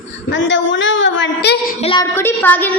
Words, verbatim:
அந்த உணவை வந்துட்டு எல்லாரும் கூட பகிர்ந்து